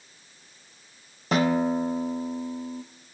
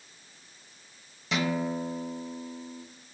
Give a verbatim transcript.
(no speech)